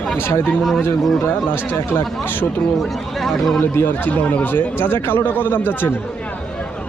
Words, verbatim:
সাড়ে তিন মনের ওজন গরুটা লাস্ট এক লাখ সতেরো আঠারো বলে দেওয়ার চিন্তা ভাবনা করছে। যা যা কালোটা কত দাম চাচ্ছেন?